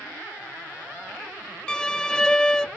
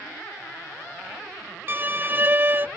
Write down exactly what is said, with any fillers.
(no speech)